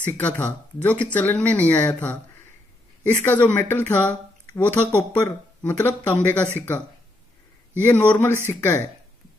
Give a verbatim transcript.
सिक्का था जो कि चलन में नहीं आया था। इसका जो मेटल था वो था कॉपर, मतलब तांबे का सिक्का। ये नॉर्मल सिक्का है,